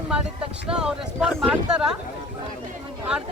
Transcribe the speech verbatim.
ಮಾಡಿದ ತಕ್ಷಣ ಅವ್ರು ರೆಸ್ಪಾಂಡ್ ಮಾಡ್ತಾರಾ?